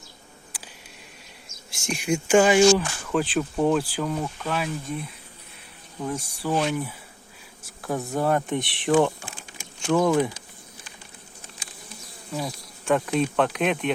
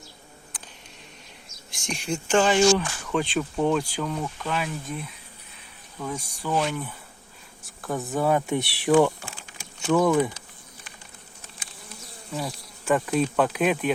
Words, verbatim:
Всіх вітаю, хочу по цьому канді лисонь сказати, що бджоли такий пакет,